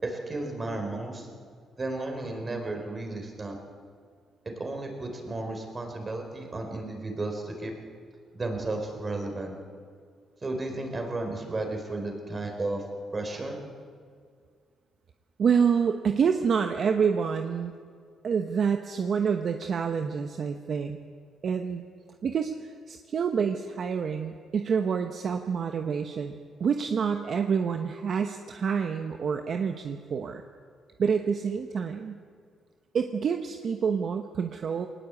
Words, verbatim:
If skills matter most, then learning never really stops. It only puts more responsibility on individuals to keep themselves relevant. So, do you think everyone is ready for that kind of pressure? Well, I guess not everyone. That's one of the challenges, I think. And because skill based hiring, it rewards self motivation, which not everyone has time or energy for. But at the same time, it gives people more control